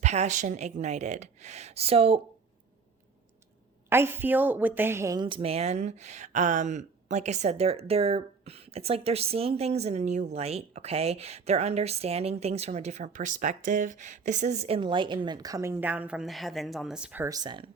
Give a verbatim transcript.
passion ignited. So I feel with the Hanged Man, um, like I said, they're, they're, it's like they're seeing things in a new light, okay? They're understanding things from a different perspective. This is enlightenment coming down from the heavens on this person.